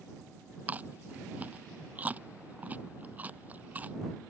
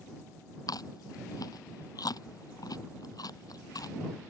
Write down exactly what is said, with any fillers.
(no speech)